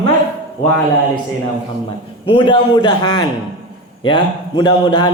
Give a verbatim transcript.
Muhammad wa ala ali sayyidina Muhammad. Mudah-mudahan ya, mudah-mudahan